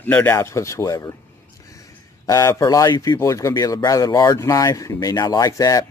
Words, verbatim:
No doubts whatsoever. Uh, for a lot of you people, it's going to be a rather large knife. You may not like that.